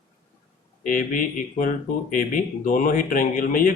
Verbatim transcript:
A B equal to A B, दोनों ही triangle में ये